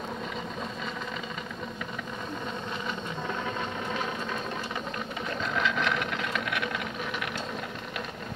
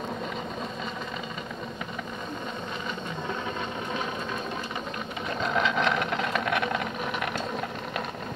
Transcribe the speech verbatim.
(no speech)